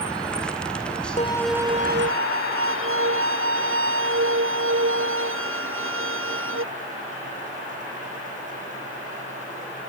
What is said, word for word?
(no speech)